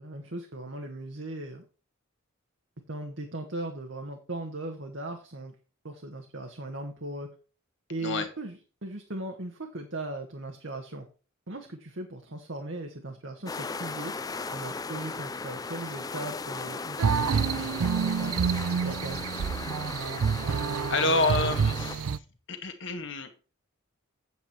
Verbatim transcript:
la même chose que vraiment les musées, heu, étant détenteurs de vraiment tant d'œuvres d'art, sont une source d'inspiration énorme pour eux. Et Ouais. toi jus justement, une fois que tu as ton inspiration, comment est-ce que tu fais pour transformer cette inspiration, cette idée en un projet concret? Quelles étapes, heu, est-ce que tu tu mets en place? Alors, hem